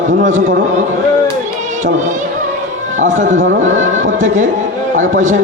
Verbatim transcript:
ধনুরাসন করো, চলো আস্তে আস্তে ধরো প্রত্যেকে। আগে পয়সা